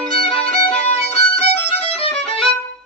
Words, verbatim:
(no speech)